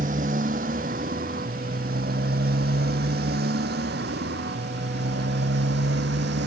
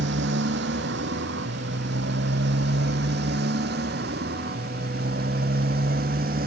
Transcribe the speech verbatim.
(no speech)